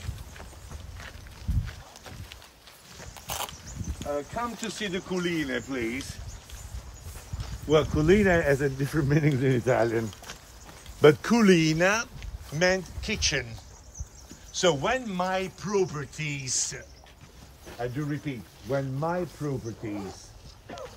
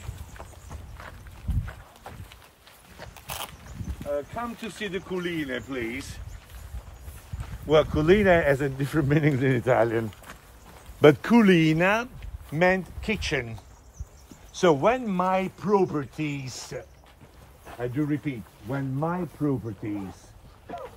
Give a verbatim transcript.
Uh, come to see the culine, please. Well, culine has a different meaning in Italian. But culina meant kitchen. So when my properties, I do repeat, when my properties